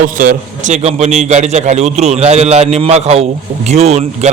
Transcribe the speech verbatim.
sir चे company गाडीच्या खाली उतरून राहिलेला निम्मा खाऊ घेऊन